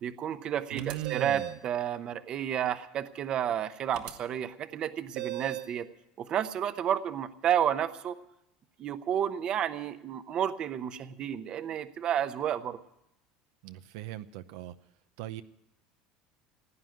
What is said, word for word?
بيكون كده في تأثيرات إمم. مرئية، حاجات كده خدع بصرية، حاجات اللي هي تجذب الناس ديّة، وفي نفس الوقت برضه المحتوى نفسه يكون يعني م مُرضي للمشاهدين، لإن بتبقى أذواق برضه. فهمتك آه. طيب